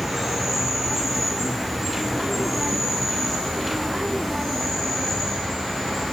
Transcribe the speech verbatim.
(no speech)